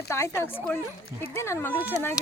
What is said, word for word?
ತಾಯಿ ತಗ್ಸ್ಕೊಂಡು ಇದ್ದೆ ನನ್ನ ಮಗಳು ಚೆನ್ನಾಗಿ